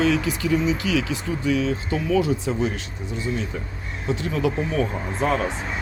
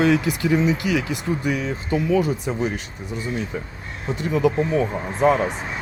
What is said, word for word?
Якісь керівники, якісь люди, хто можуть це вирішити, зрозумійте. Потрібна допомога зараз.